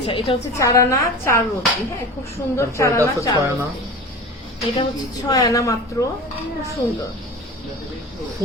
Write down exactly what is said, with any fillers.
এটা হচ্ছে চার আনা চার রুটি, হ্যাঁ খুব সুন্দর চার আনা চার। এটা হচ্ছে ছয় আনা মাত্র, খুব সুন্দর।